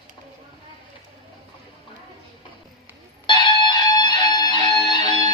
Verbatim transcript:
(no speech)